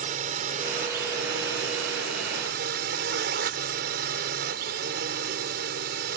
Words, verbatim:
(no speech)